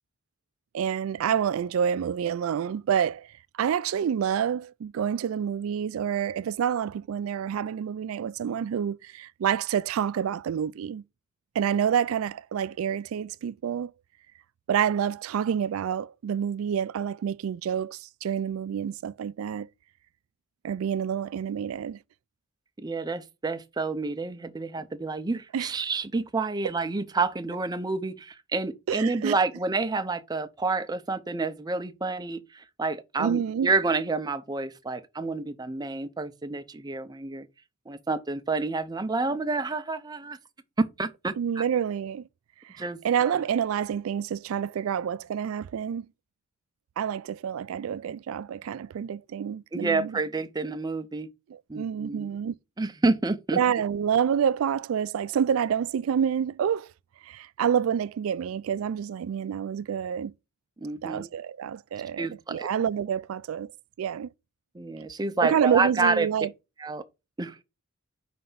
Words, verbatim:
and I will enjoy a movie alone, but I actually love going to the movies, or if it's not a lot of people in there, or having a movie night with someone who likes to talk about the movie. And I know that kinda, like, irritates people, but I love talking about the movie, and I like making jokes during the movie and stuff like that, or being a little animated. Yeah, that's that's so me. They had to they have to be like, "You shh, be quiet," like, you talking during the movie, and and it'd be like when they have, like, a part or something that's really funny, like, I'm Mhm. you're gonna hear my voice, like, I'm gonna be the main person that you hear when you're when something funny happens, I'm like, "Oh my god, ha ha ha ha." Literally. Just And I love analyzing things, just trying to figure out what's gonna happen. I like to feel like I do a good job by kinda predicting the Yeah, movie. predicting the movie. Mhm. Mhm. I love a good plot twist, like something I don't see coming. Oof. I love when they can get me 'cause I'm just like, "Man, that was good. That was Mhm. good, that was She's good." Yeah, like I love a good plot twist. Yeah. Yeah, she's What like, kind of "Well, I movies do got you it like? figured out."